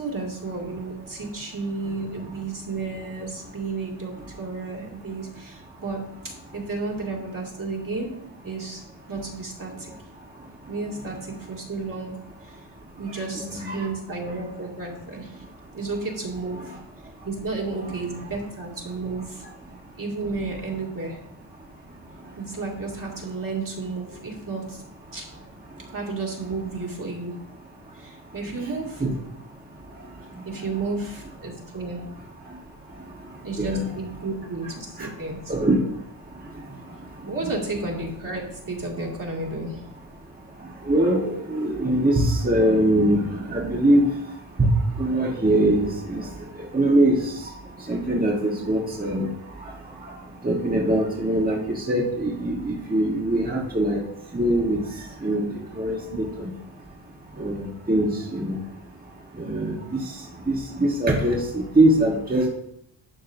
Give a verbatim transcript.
So that's what, you know, teaching, business, being a doctor, and things. But if there's one thing I've understood again, is not to be static. Being static for so long, it just means that you're not progressing. It's okay to move. It's not even okay, it's better to move, even when you're anywhere. It's like you just have to learn to move. If not, life will just move you for you. But if you move, if you move, it's clean. It's just Yeah. a good way to see things. But what's your take on the current state of the economy, though? Well, in this, um, I believe over here is, is economy is something that is what um, talking about. You know, like you said, i- i- if you we have to like flow with you know the current state of uh, things. You know, uh, this this this are just things have just